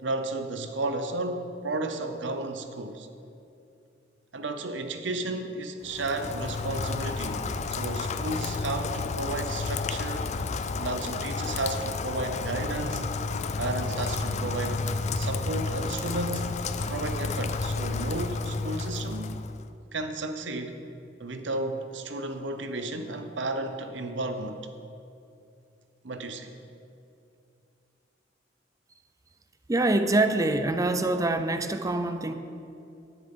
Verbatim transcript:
and also the scholars are products of government schools. And also education is shared responsibility, so schools have to provide structure, and also teachers has to provide guidance, parents has to provide support, and students provide effort. So no school system can succeed without student motivation and parent involvement. What do you say? Yeah, exactly. And also the next common thing